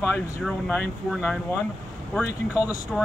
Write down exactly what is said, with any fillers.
five zero nine four nine one, or you can call the store